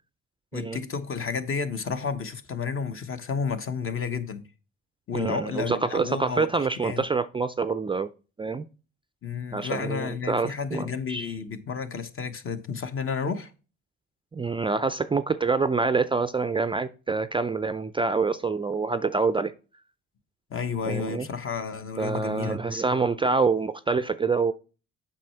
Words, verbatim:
والتيك توك والحاجات ديت بصراحة بشوف تمارينهم وبشوف أجسامهم أجسامهم جميلة جدا. مم. والعقلة وثقاف- بيلعبوها ثقافتها وقت مش كبير. منتشرة في مصر برضه أوي، فاهم؟ مم، لا أنا عشان أنا في تعرف حد ما. جنبي بي- بيتمرن كاليستانكس، تنصحني إن أنا أروح؟ مم، حاسك ممكن تجرب معايا، لقيتها مثلا جاية معاك، آه، كمل، هي ممتعة أوي أصلا لو حد اتعود عليها. أيوه أيوه أيوه، فاهمني؟ بصراحة رياضة جميلة. بحسها ممتعة ومختلفة كده،